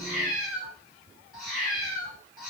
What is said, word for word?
(no speech)